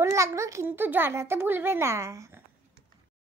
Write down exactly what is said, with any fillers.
কেমন লাগলো কিন্তু জানাতে ভুলবে না।